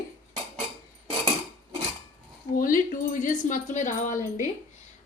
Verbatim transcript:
Only two whistles మాత్రమే రావాలండి.